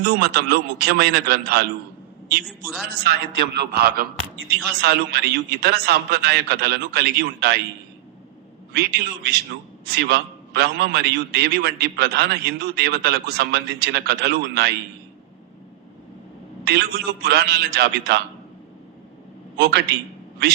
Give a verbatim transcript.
హిందూ మతంలో ముఖ్యమైన గ్రంథాలు ఇవి పురాణ సాహిత్యంలో భాగం, ఇతిహాసాలు మరియు ఇతర సాంప్రదాయ కథలను కలిగి ఉంటాయి. వీటిలో విష్ణు, శివ, బ్రహ్మ మరియు దేవి వంటి ప్రధాన హిందూ దేవతలకు సంబంధించిన కథలు ఉన్నాయి. తెలుగులో పురాణాల జాబితా. ఒకటి